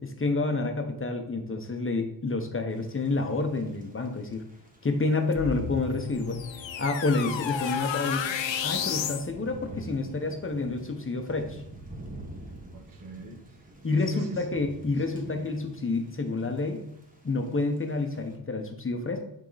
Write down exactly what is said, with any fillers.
Es que vengo a donar a Capital y entonces le, los cajeros tienen la orden del banco, es decir, qué pena, pero no le podemos recibir. Ah, o le dice, le ponen otra vez, ay, pero ¿estás segura? Porque si no estarías perdiendo el subsidio Fresh. Y resulta que, y resulta que el subsidio, según la ley, no pueden penalizar y quitar el subsidio Fresh